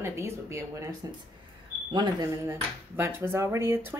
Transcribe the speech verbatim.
one of these would be a winner since one of them in the bunch was already a twin.